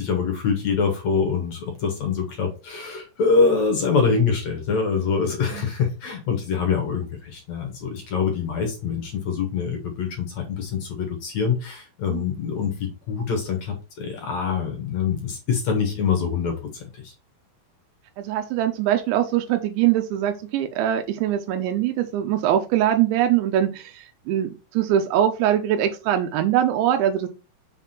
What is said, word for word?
sich aber gefühlt jeder vor und ob das dann so klappt, äh, sei mal dahingestellt, ne? Also, es und sie haben ja auch irgendwie recht, ne? Also, ich glaube, die meisten Menschen versuchen ja ihre Bildschirmzeit 'n bisschen zu reduzieren, ähm, und wie gut das dann klappt, ja, ne, es ist dann nicht immer so hundertprozentig. Also, hast du dann zum Beispiel auch so Strategien, dass du sagst: „Okay, äh, ich nehme jetzt mein Handy, das so muss aufgeladen werden“ und dann, hm, tust du das Aufladegerät extra an 'n anderen Ort? Also, das